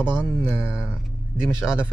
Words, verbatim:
طبعا دي مش اعلى